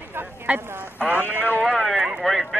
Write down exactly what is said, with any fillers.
On the line, we've been